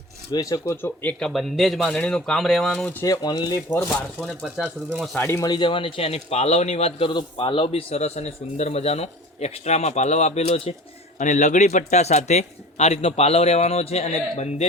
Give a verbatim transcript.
જોઈ શકો છો એક બંદેજ બાંધણીનું કામ રહેવાનું છે. ઓનલી ફોર બારસો ને પચાસ રૂપિયામાં સાડી મળી જવાની છે. અને પાલવની વાત કરું તો પાલવ બી સરસ અને સુંદર મજાનો એક્સ્ટ્રામાં પાલવ આપેલો છે અને લગડી પટ્ટા સાથે આ રીતનો પાલવ રહેવાનો છે. અને બંદેજ